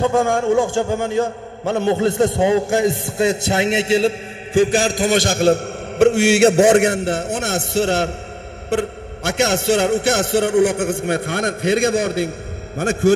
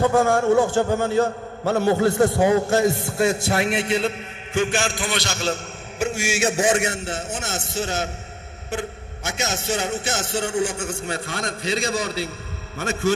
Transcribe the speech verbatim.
chopaman, uloq chopaman yo mana muxlislar sovuqqa, issiqqa, changga kelib, ko'pkari tomosha qilib, bir uyiga borganda onasi so'rar, bir aka so'rar, uka so'rar, uloqqa qiziqmay, qani qayerga bording? Mana